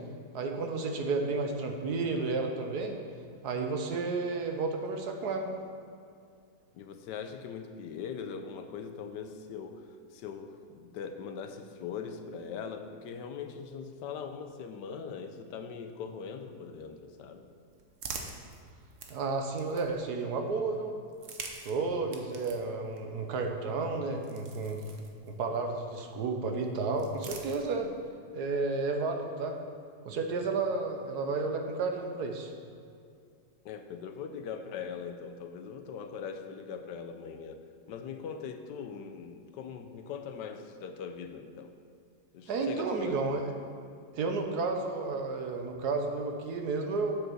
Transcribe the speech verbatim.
Aí quando você estiver bem mais tranquilo e ela também, aí você volta a conversar com ela. E você acha que é muito piegas, alguma coisa, talvez se eu, se eu de- mandasse flores pra ela, porque realmente a gente não se fala há uma semana, isso tá me corroendo por dentro, sabe? Ah, sim, é, seria uma boa, viu? Flores, é, um, um cartão, né? Com, com- com palavras de desculpa ali e tal. Com certeza é, é válido, tá? Com certeza ela, ela vai olhar com carinho pra isso. É, Pedro, eu vou ligar pra ela então, talvez eu vou tomar coragem e vou ligar pra ela amanhã. Mas me conta aí tu, hum, como, me conta mais da tua vida então. Eu É, chego então, de amigão, é, eu no caso, ah, no caso eu aqui mesmo, eu